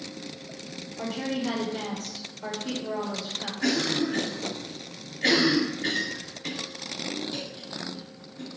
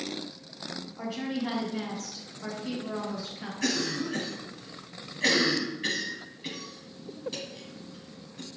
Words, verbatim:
Our journey had advanced. Our feet were almost cupped.